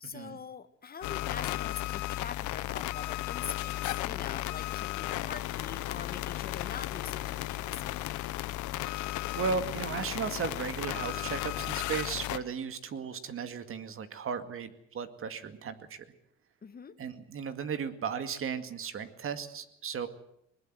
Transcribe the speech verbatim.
So, how do astronauts keep track of their blood level instincts? You know, like checking their heartbeat or making sure they're not losing Well, you know, astronauts have regular health checkups in space where they use tools to measure things like heart rate, blood pressure, and temperature. weight? Mm-hmm. And, you know, then they do body scans and strength tests. So